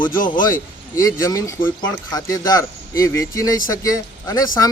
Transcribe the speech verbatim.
બોજો હોય એ જમીન કોઈ પણ ખાતેદાર એ વેચી નહીં શકે અને સામે